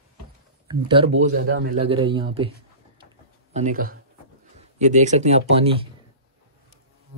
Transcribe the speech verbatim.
डर बहुत ज़्यादा हमें लग रहा है यहाँ पे आने का। ये देख सकते हैं आप पानी